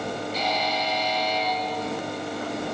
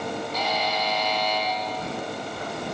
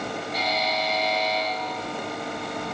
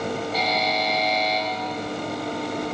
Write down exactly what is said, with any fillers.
(no speech)